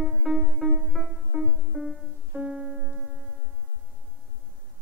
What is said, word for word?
(no speech)